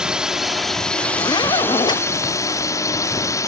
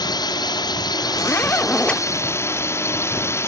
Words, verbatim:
(no speech)